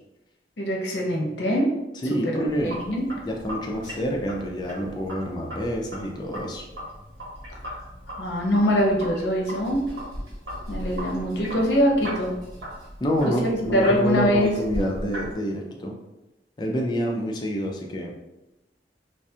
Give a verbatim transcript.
Mira, excelente, Sí, súper porque bien. ya está mucho más cerca, entonces ya lo puedo ver más veces y todo eso. Ah, no, maravilloso eso. Me alegra mucho. ¿Y tú has ido a Quito? No, ¿Fuiste a no, no visitarlo tengo la alguna vez? oportunidad de, de ir a Quito. Él venía muy seguido, así que